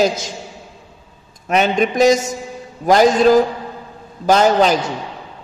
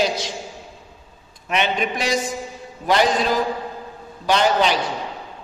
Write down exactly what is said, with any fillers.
H and replace y zero by yg.